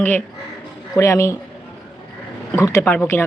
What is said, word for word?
সঙ্গে করে আমি ঘুরতে পারবো কিনা।